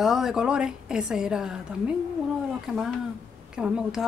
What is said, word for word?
de colores, ese era también uno de los que más, que más me gustaba.